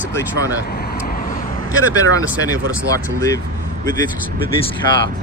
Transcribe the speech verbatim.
basically trying to get a better understanding of what it's like to live with this with this car.